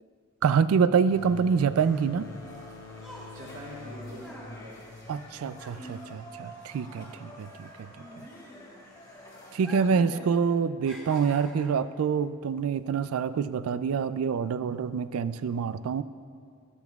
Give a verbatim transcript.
कहाँ की बताइए कंपनी, जापान की ना? जापान की है वो। अच्छा अच्छा अच्छा अच्छा अच्छा, ठीक है ठीक है ठीक है ठीक है। ठीक है, मैं इसको देखता हूँ यार। फिर अब तो तुमने इतना सारा कुछ बता दिया, अब ये ऑर्डर ऑर्डर में कैंसिल मारता हूँ।